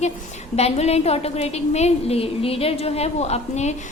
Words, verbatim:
है। Benevolent autocratic में leader जो है वो अपने